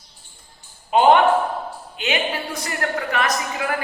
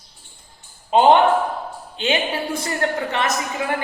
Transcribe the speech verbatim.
और एक बिंदु से जब प्रकाश की किरण